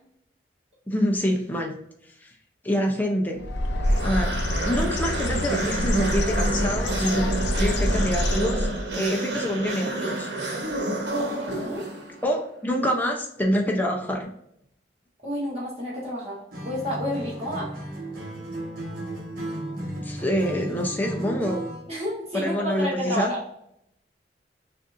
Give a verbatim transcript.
Sí, mal. Y a la gente. Ah, no es más que nada de repente se sentirte cansado con sus efectos negativos, eh, efectos secundarios negativos. O nunca más tendrás que trabajar. Uy, nunca más tener que trabajar. Voy a, estar, voy a vivir cómoda. Eh, no sé, supongo. Sí, Podemos no no tener que quizás. trabajar.